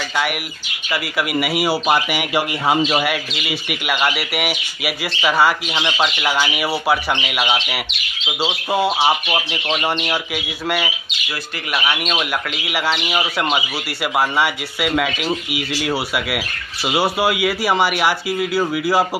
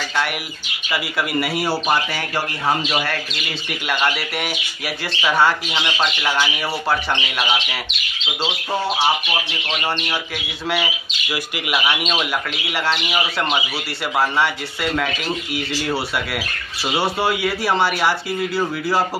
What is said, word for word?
Tile कभी कभी नहीं हो पाते हैं क्योंकि हम जो है ढीली स्टिक लगा देते हैं या जिस तरह की हमें पर्च लगानी है वो पर्च हम नहीं लगाते हैं। तो दोस्तों आपको अपनी कॉलोनी और केजेस में जो स्टिक लगानी है वो लकड़ी की लगानी है और उसे मजबूती से बांधना है जिससे मैटिंग ईजिली हो सके। तो दोस्तों ये थी हमारी आज की वीडियो वीडियो आपको